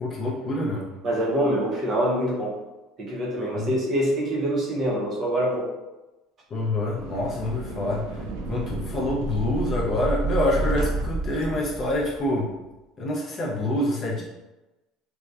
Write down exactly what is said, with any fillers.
Pô, que loucura, meu. Mas é bom, meu, o final é muito bom. Tem que ver também, mas Aham. esse, esse tem que ver no cinema, lançou agora há pouco. Aham. Nossa, nunca ouvi falar. Quando tu falou blues agora, meu, eu acho que eu já escutei uma história, tipo, eu não sei se é blues ou se é